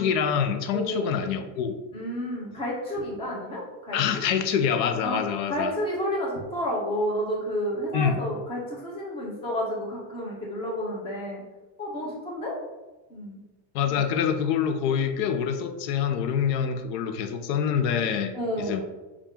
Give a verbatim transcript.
이랑 청축은 아니었고. 음, 갈축인가 아니면? 아, 갈축? 갈축이야. 맞아, 아, 맞아, 맞아. 갈축이 소리가 좋더라고. 나도 그 음. 회사에서 갈축 쓰시는 분 있어가지고 가끔 이렇게 눌러보는데, 어, 너무 좋던데? 음. 맞아. 그래서 그걸로 거의 꽤 오래 썼지. 한 오, 육 년 그걸로 계속 썼는데, 어, 이제